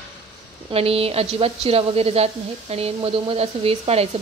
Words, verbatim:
आणि अजिबात चिरा वगैरे जात नाहीत आणि मधोमध असं वेस पाडायचं